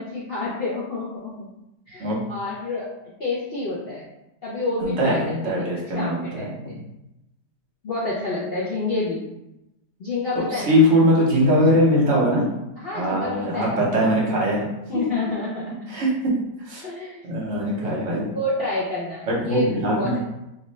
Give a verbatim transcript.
अच्छी खा रहे हो। और और टेस्टी होता है, कभी वो भी बनता ट्राई है, बनता करना है, कभी टेस्ट शाम के बनता टाइम पे। है। बहुत अच्छा लगता है, झींगे भी। झींगा तो पता है सी ना? फूड में तो झींगा वगैरह भी मिलता होगा ना? हाँ, झींगा हाँ मिलता हाँ है। पता है, मैंने खाया है। हाँ, मैंने खाया है भाई। वो ट्राई करना, बट वो ये मीठा बहुत अच्छा।